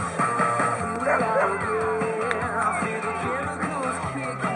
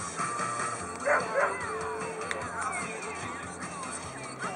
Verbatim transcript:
(no speech)